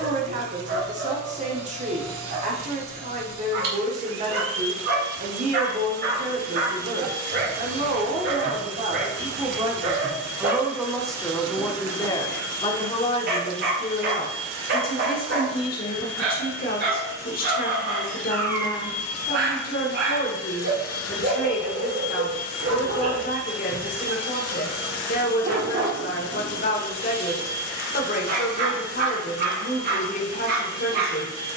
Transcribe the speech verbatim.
Before it happens, at the self-same tree, after its kind bears worse and better fruit, a year born Hipparchus emerged, and lo, all round about, an equal brightness, below the luster of the wonders there, like a horizon that is clearer out. Into this confusion of the two gods, which terrifies the dying man, some return toward thee, and straight as this account, they were drawn back again to sing a caution. There was a Ramsar went about as beggars. A brave so brave a paladin, as moved they gave passing courtesy.